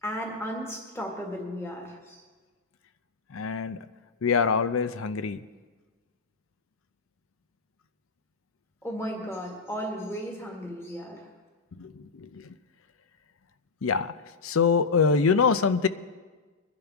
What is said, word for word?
and unstoppable we are. And we are always hungry. Oh my god, always hungry we are. Yeah. So, uh, you know something?